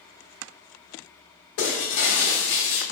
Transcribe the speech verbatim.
(no speech)